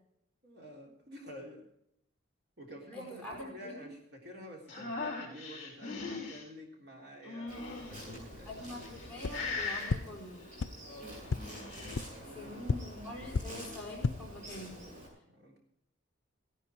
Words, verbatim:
آه، وكان في واحدة ايوه قعدة فيها أنا مش البينج. فاكرها، بس كان فيها مدير برضه مش عارف إيه كان لك معايا. أجمل حكاية في العمر كله. سنين مرت زي الثواني في رمضان.